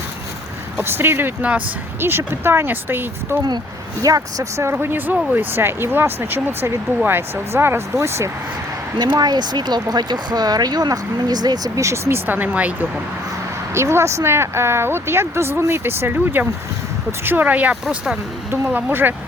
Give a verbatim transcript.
обстрілюють нас. Інше питання стоїть в тому, як це все організовується і, власне, чому це відбувається. От зараз досі немає світла в багатьох районах, мені здається, більшість міста немає його. І, власне, от як дозвонитися людям? От вчора я просто думала, може